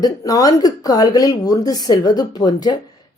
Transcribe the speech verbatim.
நான்கு கால்களில் ஊர்ந்து செல்வது போன்ற